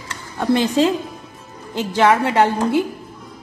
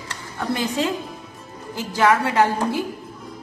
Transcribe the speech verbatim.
अब मैं इसे एक जार में डाल दूंगी।